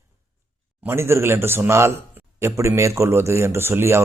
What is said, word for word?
மனிதர்கள் என்று சொன்னால் எப்படி மேற்கொள்வது என்று சொல்லி